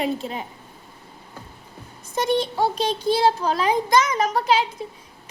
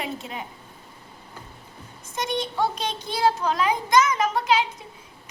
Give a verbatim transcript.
நினைக்கிறேன். சரி, ஓகே, கீழே போகலாம். இதுதான் நம்ம கேட்டு